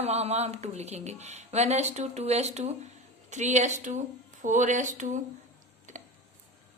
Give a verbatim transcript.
वहाँ वहाँ हम टू लिखेंगे। One S to, to S to, three S to, four S to,